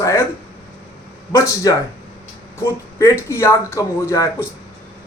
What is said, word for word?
शायद बच जाए, खुद पेट की आग कम हो जाए, कुछ